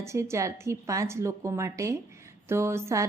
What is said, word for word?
છે ચારથી પાંચ લોકો માટે, તો સારું